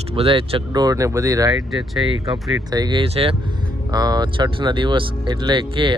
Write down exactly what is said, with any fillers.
બધાય ચકડોળ ને બધી રાઈડ જે છે એ કમ્પ્લીટ થઈ ગઈ છે છઠના દિવસ એટલે કે